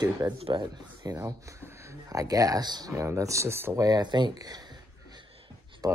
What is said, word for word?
stupid, but, you know, I guess, you know, that's just the way I think.